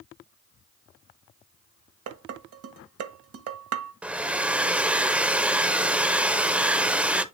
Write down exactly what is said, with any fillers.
(no speech)